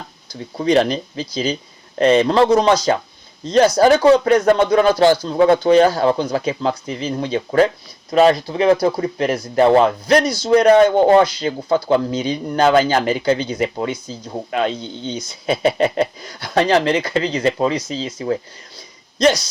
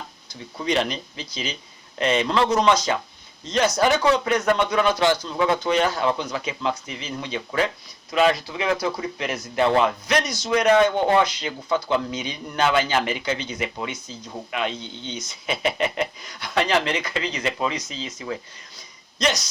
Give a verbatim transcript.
tubikubirane bikiri eh, mu maguru mashya. Yes, ariko President Maduro na turasumuvuga gatoya abakonzi ba Cape Max T V ntimujye kure. Turaje tuvuge gatoya kuri Perezida wa Venezuela washe gufatwa miri n'abanyamerika bigize polisi y'igihugu yisi. Abanyamerika bigize polisi yisi we. Yes.